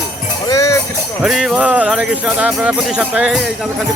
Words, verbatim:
হরি বল হরে কৃষ্ণ। তাই আপনারা প্রতি সপ্তাহে এই নামে